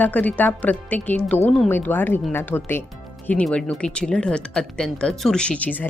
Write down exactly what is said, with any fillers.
करिता प्रत्येकी दोन उमेदवार रिंगणात होते. ही निवडणुकीची लढत अत्यंत चुरशीची झाली.